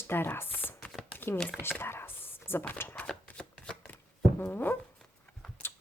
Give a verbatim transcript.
teraz? Kim jesteś teraz? Zobaczymy. Hmm.